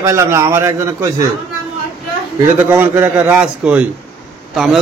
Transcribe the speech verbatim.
পাইলাম না, আমার একজনে কইছে ভিডিওতে কমেন্ট করে রাজ কই, তো আমরা